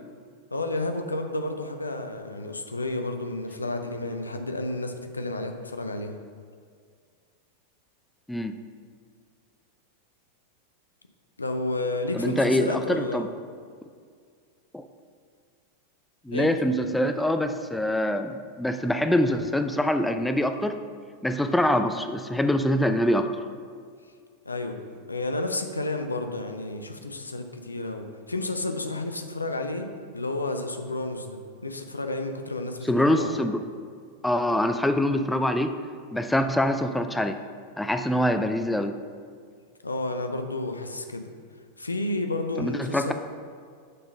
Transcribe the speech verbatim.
اه الارهاب والكباب ده برضه حاجه يعني اسطوريه برضه بالنسبه لعادل امام، لحد الان الناس بتتكلم عليها وبتتفرج عليها. امم. لو آه، ليك طب في انت ايه المسلسلات اكتر؟ طب ليا في ايه؟ المسلسلات اه بس آه بس بحب المسلسلات بصراحه الاجنبي اكتر. بس بتفرج على مصر، بس بحب المسلسلات الاجنبي اكتر. ايوه يعني انا نفس الكلام برضه، يعني شفت مسلسلات كتيره، وفي مسلسل بصراحه نفسي اتفرج عليه اللي هو ذا سوبرانوس ده، نفسي اتفرج عليه من كتر ما الناس بتتكلم سوبرانوس عنه. سوبر... اه انا اصحابي كلهم بيتفرجوا عليه، بس انا بصراحه لسه ما اتفرجتش عليه. انا حاسس ان هو هيبقى لذيذ قوي. اه انا برضه حاسس كده. في برضه طب انت اتفرجت مسلسل.